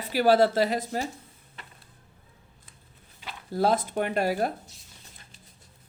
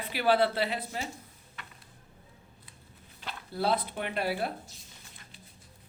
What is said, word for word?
के बाद आता है इसमें लास्ट पॉइंट आएगा